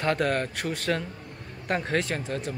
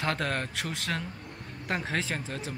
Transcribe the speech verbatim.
他的出身，但可以选择怎么